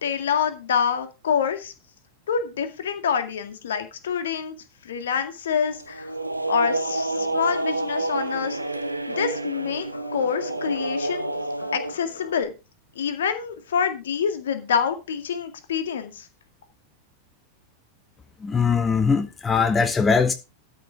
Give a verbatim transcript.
tailor the course to different audience like students, freelancers, or small business owners. This make course creation accessible even for these without teaching experience. Hmm. Uh, that's a well